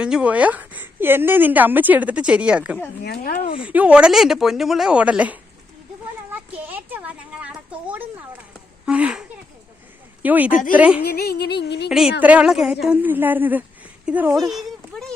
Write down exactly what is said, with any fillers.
കഴിഞ്ഞു പോയോ എന്നെ നിന്റെ അമ്മച്ചി എടുത്തിട്ട് ശരിയാക്കും. ഈ ഓടലേ എന്റെ പൊന്നുമുള്ള ഓടലേ. അയ്യോ ഇത് ഇത്രേ ഇത്രയുള്ള കയറ്റമൊന്നും ഇല്ലായിരുന്നു. ഇത് ഇത് റോഡ്